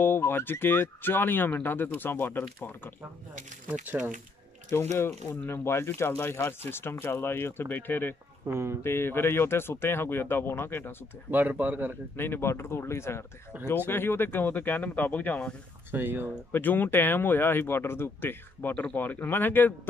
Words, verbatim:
ਵੱਜ ਕੇ ਚਾਲੀਆਂ ਮਿੰਟਾਂ ਤੇ ਤੁਸੀਂ ਬਾਰਡਰ ਪਾਰ ਕਰ। ਅੱਛਾ, ਕਿਉਂਕਿ ਮੋਬਾਈਲ 'ਚ ਚੱਲਦਾ ਸੀ, ਹਰ ਸਿਸਟਮ ਚੱਲਦਾ ਸੀ, ਉੱਥੇ ਬੈਠੇ ਰਹੇ ਤੇ ਫਿਰ ਅਸੀਂ ਉੱਥੇ ਸੁੱਤੇ ਹਾਂ, ਕੋਈ ਅੱਧਾ ਪੌਣਾ ਘੰਟਾ ਸੁੱਤੇ ਬਾਰਡਰ ਪਾਰ ਕਰਕੇ। ਨਹੀਂ ਨਹੀਂ ਬਾਰਡਰ ਤੋਂ ਉਰਲੀ ਸਾਈਡ ਤੇ, ਕਿਉਂਕਿ ਅਸੀਂ ਉਹਦੇ ਉਹਦੇ ਕਹਿਣ ਦੇ ਮੁਤਾਬਕ ਜਾਣਾ ਸੀ। ਸਹੀ ਹੋ, ਪਰ ਜੋ ਟਾਈਮ ਹੋਇਆ ਅਸੀਂ ਬਾਰਡਰ ਦੇ ਉੱਤੇ ਬਾਰਡਰ ਪਾਰ, ਮੈਂ ਕਿਹਾ ਕਿ